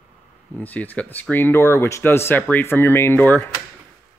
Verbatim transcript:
You can see it's got the screen door, which does separate from your main door.